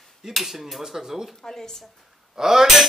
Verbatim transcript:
И посильнее. Вас как зовут? Олеся. Олеся!